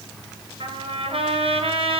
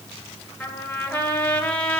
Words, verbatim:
(no speech)